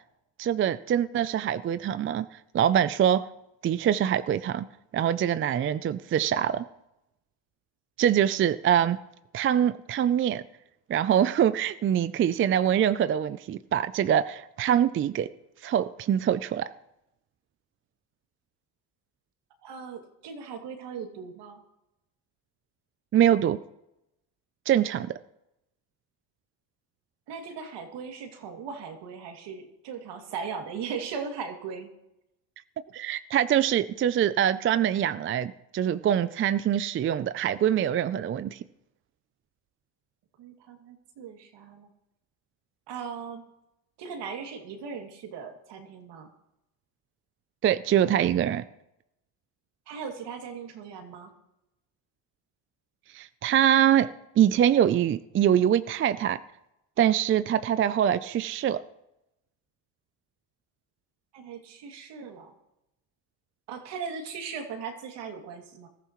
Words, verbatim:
这个真的是海龟汤吗？老板说的确是海龟汤，然后这个男人就自杀了。这就是嗯汤汤面，然后你可以现在问任何的问题，把这个汤底给凑拼凑出来。呃，这个海龟汤有毒吗？没有毒，正常的。那这个海龟是宠物海龟还是正常散养的野生海龟？它就是就是呃专门养来就是供餐厅使用的海龟，没有任何的问题。龟汤他自杀了。啊，这个男人是一个人去的餐厅吗？对，只有他一个人。他还有其他家庭成员吗？他以前有一有一位太太，但是他太太后来去世了。太太去世了。啊，太太的去世和他自杀有关系吗？